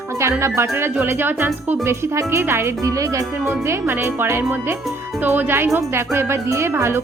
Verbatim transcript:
কেননা বাটারটা জ্বলে যাওয়ার চান্স খুব বেশি থাকে ডাইরেক্ট দিলে গ্যাসের মধ্যে, মানে কড়াইয়ের মধ্যে। তো যাই হোক, দেখো এবার দিয়ে ভালো